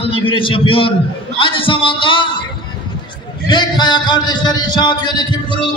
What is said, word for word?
güreş yapıyor. Aynı zamanda Bekkaya Kardeşler İnşaat Yönetim Kurulu